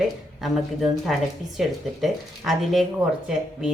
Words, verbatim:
നമുക്കിതൊന്ന് തിളപ്പിച്ചെടുത്തിട്ട് അതിലേക്ക് കുറച്ച്